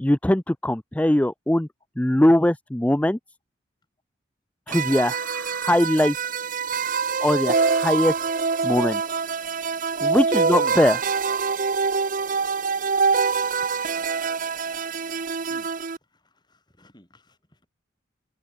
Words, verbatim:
you tend to compare your own lowest moments to their highlight or their highest moment, which is not fair.